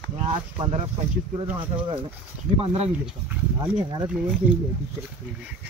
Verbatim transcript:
आज पंधरा पंचवीस किलो मासा बघा मी पंधरा घेतली आम्ही घरात निवडून केली आहे.